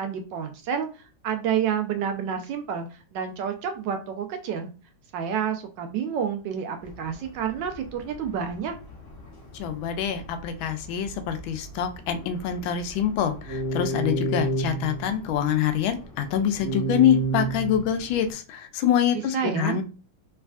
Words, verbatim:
Di ponsel ada yang benar-benar simpel dan cocok buat toko kecil. Saya suka bingung pilih aplikasi karena fiturnya tuh banyak. Coba deh aplikasi seperti Stock and Inventory Simple. Terus ada juga catatan keuangan harian atau bisa juga nih pakai Google Sheets. Semuanya itu Bisa ya? sederhana